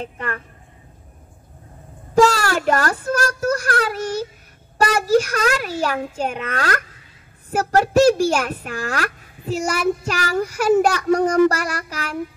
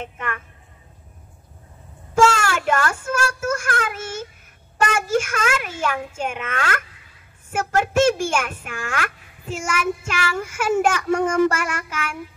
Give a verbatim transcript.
mereka. Pada suatu hari, pagi hari yang cerah, seperti biasa, si lancang hendak mengembalakan